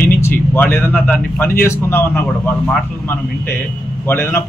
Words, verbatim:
వినిచ్చి వాళ్ళు ఏదన్నా దాన్ని పని చేసుకుందామన్నా కూడా వాళ్ళ మాటలు మనం వింటే వాళ్ళు ఏదైనా